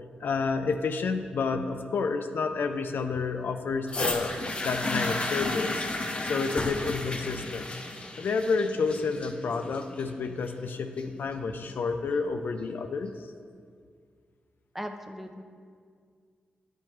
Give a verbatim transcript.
uh, efficient, but of course, not every seller offers the, that kind of service, so it's a bit inconsistent. Have you ever chosen a product just because the shipping time was shorter over the others? Absolutely.